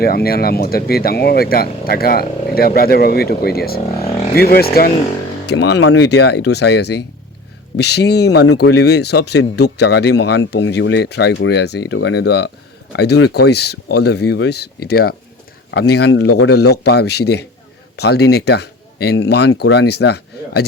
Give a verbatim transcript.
Amnian la motapi dangor ekta taka ita brother Ravi to koi diase viewers kan kiman manu itia itu sai ase bishi manu koilebi sobse duk jaga di mohan pongjibole try kori ase itu kane do I do request all the viewers itia apni han logode log pa bishi de phal din ekta en mohan Quran isna